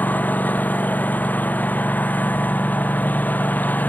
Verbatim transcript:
(no speech)